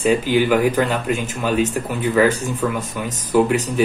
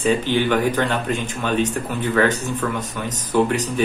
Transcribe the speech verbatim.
E ele vai retornar para a gente uma lista com diversas informações sobre esse endereço.